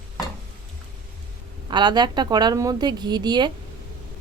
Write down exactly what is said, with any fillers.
আলাদা একটা কড়ার মধ্যে ঘি দিয়ে